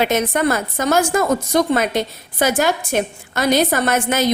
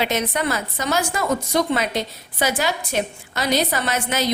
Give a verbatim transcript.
પટેલ સમાજ સમાજના ઉત્સુક માટે સજાગ છે અને સમાજના